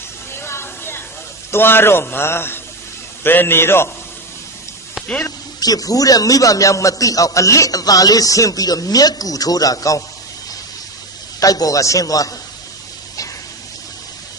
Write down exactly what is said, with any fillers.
သွားတော့မှာဘယ်နေတော့ဒီဖြစ်ဖူးတဲ့မိဘများမသိအောင်အလစ်အသာလေးဆင်းပြီးတော့မျက်ကူထိုးတာကောင်းတိုက်ပေါ်ကဆင်းသွား